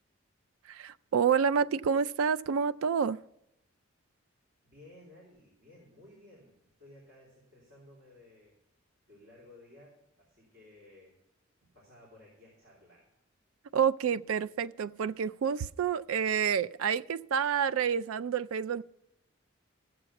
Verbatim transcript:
Hola Mati, ¿cómo estás? ¿Cómo va todo? Bien, Ari, bien, muy bien. Estoy acá desestresándome de, de un largo día, así que pasaba por aquí a charlar. Ok, perfecto, porque justo eh, ahí que estaba revisando el Facebook